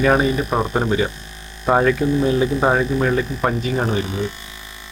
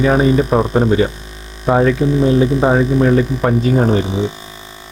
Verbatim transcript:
ഇങ്ങനെയാണ് ഇതിൻ്റെ പ്രവർത്തനം വരിക. താഴേക്കും മേളിലേക്കും താഴേക്കും മേളിലേക്കും പഞ്ചിങ് ആണ് വരുന്നത്.